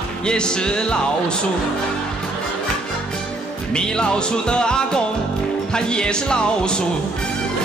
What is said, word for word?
也是老鼠。米老鼠的阿公，他也是老鼠。